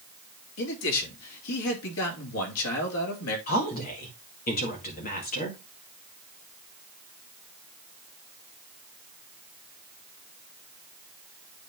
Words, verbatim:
In addition, he had begotten one child out of marriage. Holiday, interrupted the master.